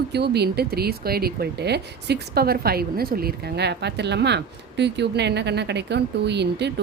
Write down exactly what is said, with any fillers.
Cube into three squared equal to six power ஃபைவ்னு சொல்லியிருக்காங்க. பார்த்துடலாமா? டூ கியூப்னா என்ன கண்ணா கிடைக்கும்? Two into two